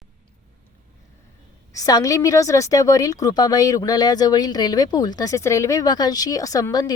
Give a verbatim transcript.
सांगली मिरज रस्त्यावरील कृपामाई रुग्णालयाजवळील रेल्वे पूल तसेच रेल्वे विभागांशी संबंधित